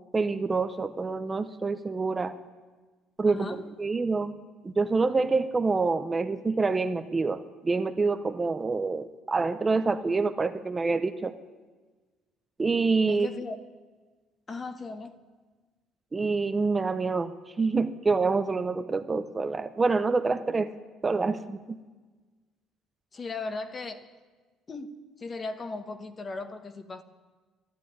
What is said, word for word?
peligroso, pero no estoy segura, porque como Ajá. nunca he ido, yo solo sé que es como, me dijiste que era bien metido, bien metido como adentro de Satuye, me parece que me había dicho. Es Y, que fíjate. Ajá, sí, dale. y me da miedo que vayamos solo nosotras dos solas. Bueno, nosotras tres solas. Sí, la verdad que sí sería como un poquito raro porque si pasa